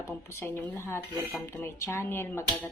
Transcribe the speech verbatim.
po sa inyong lahat. Welcome to my channel. Magagat